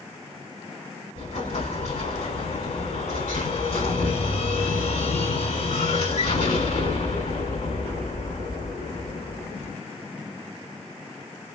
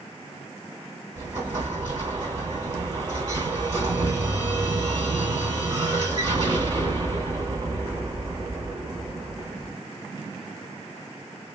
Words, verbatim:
(no speech)